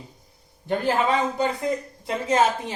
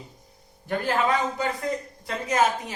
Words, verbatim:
जब ये हवाएं ऊपर से चल के आती हैं